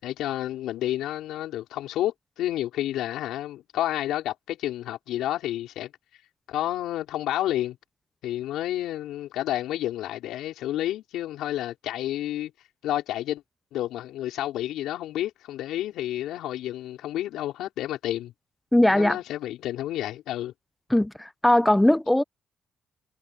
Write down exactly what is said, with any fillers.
để cho mình đi nó nó được thông suốt. Chứ nhiều khi là hả, có ai đó gặp cái trường hợp gì đó thì sẽ có thông báo liền, thì mới cả đoàn mới dừng lại để xử lý, chứ không thôi là chạy lo chạy trên đường mà người sau bị cái gì đó không biết, không để ý thì nó hồi dừng không biết đâu hết để mà tìm. Dạ nó, dạ. nó sẽ bị tình huống vậy. Ừ. Ừ. À, còn nước uống